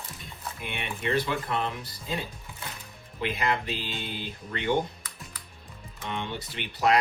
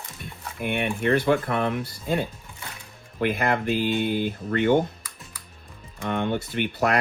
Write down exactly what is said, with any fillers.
And here's what comes in it. We have the reel. Um, looks to be plastic.